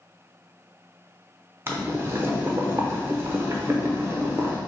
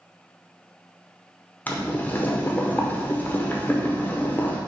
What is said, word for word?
(no speech)